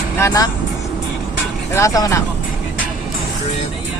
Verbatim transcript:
Nga na? Ilasa mo na.